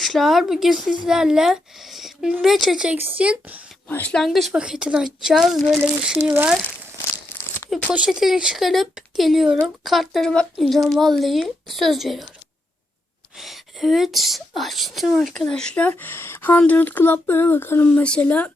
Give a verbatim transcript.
Arkadaşlar bugün sizlerle Match-Attacks'in başlangıç paketini açacağız. Böyle bir şey var. Bir poşetini çıkarıp geliyorum. Kartlara bakmayacağım, vallahi söz veriyorum. Evet, açtım arkadaşlar. yüz Club'lara bakalım mesela.